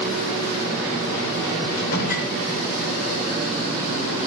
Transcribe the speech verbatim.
(no speech)